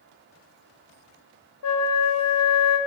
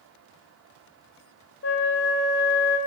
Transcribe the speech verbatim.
(no speech)